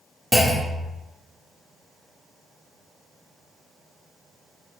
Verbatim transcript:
(no speech)